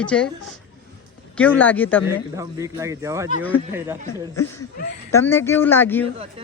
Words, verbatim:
છે કેવું લાગ્યું તમને? એકદમ બીક લાગી, જવા જેવું જ નહીં. તમને કેવું લાગ્યું?